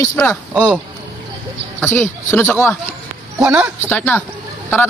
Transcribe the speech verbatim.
Ispra. Oh. Ah, sige, sunod sa kuha. Kuha na? Start na. Tara.